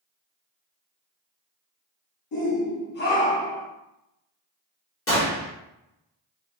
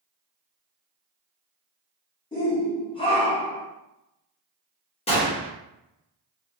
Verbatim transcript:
(no speech)